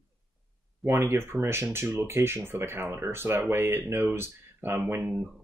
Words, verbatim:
want to give permission to location for the calendar, so that way it knows um, when